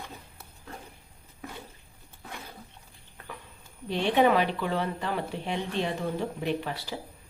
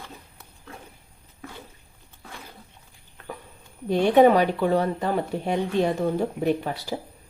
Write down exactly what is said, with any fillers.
ಬೇಗನೆ ಮಾಡಿಕೊಳ್ಳುವಂಥ ಮತ್ತು ಹೆಲ್ದಿಯಾದ ಒಂದು ಬ್ರೇಕ್ಫಾಸ್ಟ್.